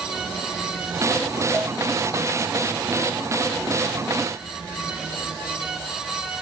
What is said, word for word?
(no speech)